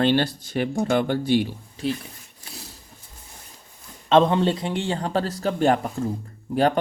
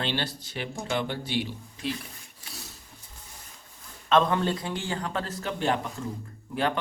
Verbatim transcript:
Minus छः बराबर zero. ठीक है, अब हम लिखेंगे यहाँ पर इसका व्यापक रूप। व्यापक